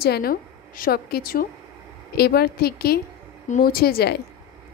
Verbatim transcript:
যেন সব কিছু এবার থেকে মুছে যায়।